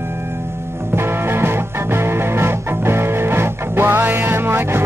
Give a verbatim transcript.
Why am I